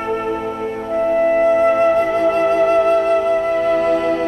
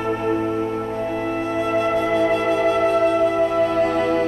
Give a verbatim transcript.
(no speech)